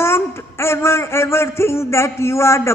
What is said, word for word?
Don't ever, ever think that you are the